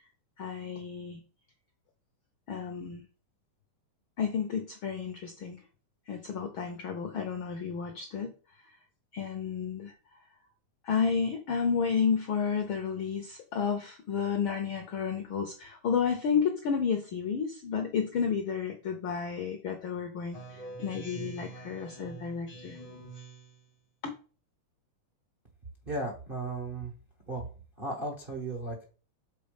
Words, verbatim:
I um, I think it's very interesting. It's about time travel. I don't know if you watched it, and I am waiting for the release of the Narnia Chronicles. Although I think it's gonna be a series, but it's gonna be directed by Greta Gerwig, and I really like her as a director. Yeah. Um. Well, I- I'll tell you like